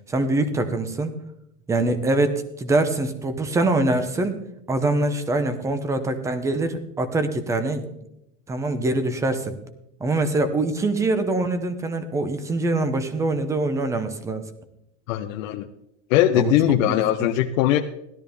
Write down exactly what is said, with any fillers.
Sen büyük takımsın. Yani evet gidersin topu sen oynarsın. Adamlar işte aynen kontra ataktan gelir atar iki tane. Tamam geri düşersin. Ama mesela o ikinci yarıda oynadığın Fener o ikinci yarının başında oynadığı oyunu oynaması lazım. Aynen öyle. Ve Ya o dediğim gibi çok hani büyük az sıkıntı. önceki konuya